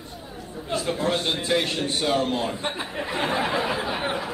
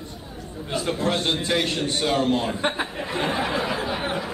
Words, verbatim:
It's the presentation ceremony.